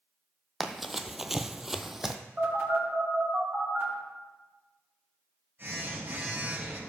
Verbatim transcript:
(no speech)